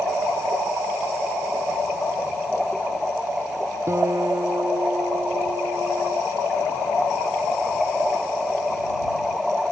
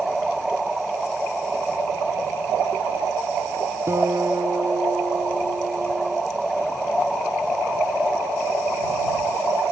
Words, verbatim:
(no speech)